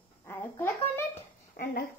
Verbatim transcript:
I'll click on it and I'll